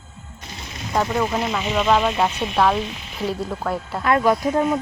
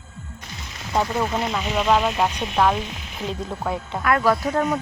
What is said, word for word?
তারপরে ওখানে মাহির বাবা আবার গাছের ডাল ফেলে দিল কয়েকটা। আর গর্তটার মধ্যে